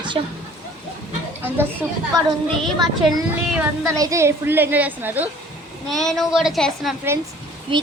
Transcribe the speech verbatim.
అంత సూపర్ ఉంది. మా చెల్లి అందరూ అయితే ఫుల్ ఎంజాయ్ చేస్తున్నారు, నేను కూడా చేస్తున్నాను ఫ్రెండ్స్.